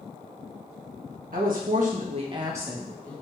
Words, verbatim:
I was fortunately absent